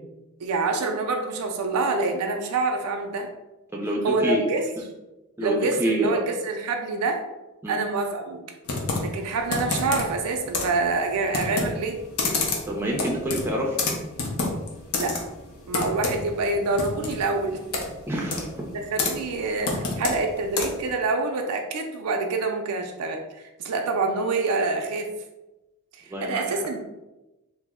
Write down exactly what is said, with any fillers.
يعني عشرة مليون برضه مش هاوصل لها، لإن أنا مش هاعرف أعمل ده. طب لو هو لو ادوكي جسر لو لو جسر اللي هو ادوكي الجسر الحبلي ده مم. أنا موافقة ممكن، لكن حبل أنا مش هاعرف أساسًا، فأغامر ليه؟ طب ما يمكن تكوني بتعرفي. لأ، ما هو الواحد يبقى يدربوني الأول، دخلوني حلقة تدريب كده الأول وأتأكد وبعد كده ممكن أشتغل، بس لأ طبعًا no way أخاف. والله أنا معاكِ حق. أساسًا